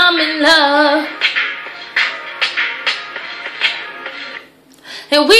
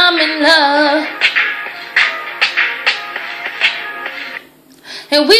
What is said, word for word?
I'm in love. And we